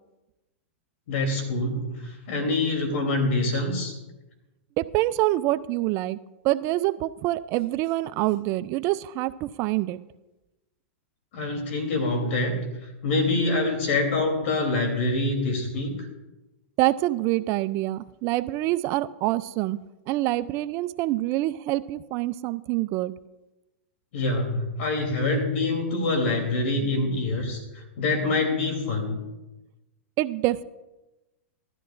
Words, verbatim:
That's cool. Any recommendations? Depends on what you like, but there's a book for everyone out there. You just have to find it. I'll think about that. Maybe I will check out the library this week. That's a great idea. Libraries are awesome, and librarians can really help you find something good. Yeah, I haven't been to a library in years. That might be fun. It def-